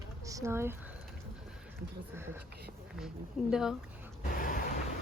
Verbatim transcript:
Знаю. Да.